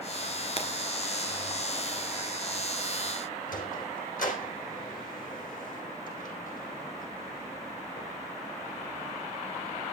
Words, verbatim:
(no speech)